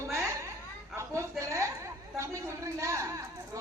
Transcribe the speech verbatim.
அப்போஸ்தலர் தம்பி சொல்றீங்களா?